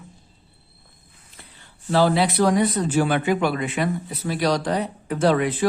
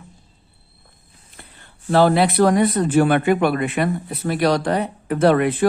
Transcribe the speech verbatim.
Now next one is geometric progression. इसमें क्या होता है, इफ द रेशियो